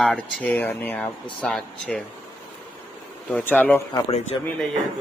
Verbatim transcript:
દાળ છે અને આ શાક છે. તો ચાલો આપણે જમી લઈએ.